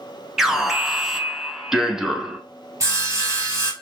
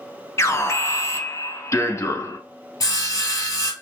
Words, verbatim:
Danger.